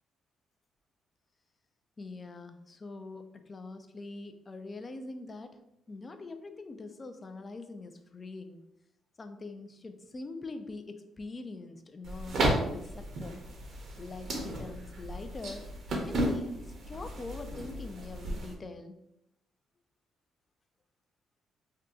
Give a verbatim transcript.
Yeah, so at lastly, uh, realizing that not everything deserves analyzing is freeing. Some things should simply be experienced, not dissected. Life becomes lighter when we stop overthinking every detail.